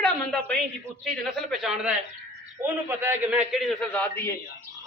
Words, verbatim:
ਜਿਹੜਾ ਬੰਦਾ ਬਈ ਦੀ ਪੁੱਤਰੀ ਦੀ ਨਸਲ ਪਛਾਣਦਾ ਹੈ ਉਹਨੂੰ ਪਤਾ ਹੈ ਕਿ ਮੈਂ ਕਿਹੜੀ ਨਸਲ ਜ਼ਾਤ ਦੀ ਹੈ।